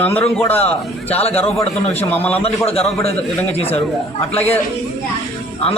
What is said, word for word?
అందరం కూడా చాలా గర్వపడుతున్న విషయం, మమ్మల్ని అందరినీ కూడా గర్వపడే విధంగా చేశారు. అట్లాగే